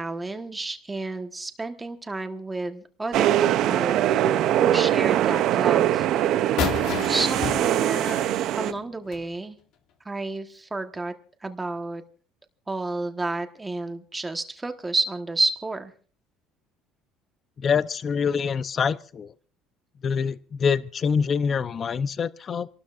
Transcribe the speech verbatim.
challenge and spending time with other people who share that love. Somewhere along the way, I forgot about all that and just focus on the score. That's really insightful. Did, did changing your mindset help?